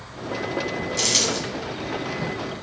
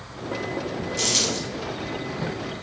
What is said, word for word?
(no speech)